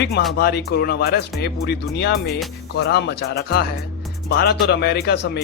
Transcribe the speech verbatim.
महामारी corona virus ने पूरी दुनिया में कोहराम मचा रखा है। भारत और अमेरिका समेत